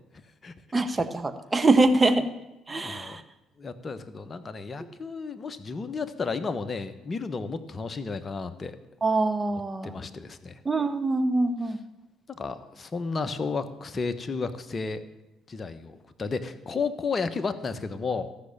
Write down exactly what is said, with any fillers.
初期ほどやったんですけど、なんかね、野球もし自分でやってたら今もね見るのももっと楽しいんじゃないかなって思ってましてですね、うんうんうんうん、なんかそんな小学生中学生時代を送った。で高校は野球部あったんですけども、